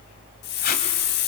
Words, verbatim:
(no speech)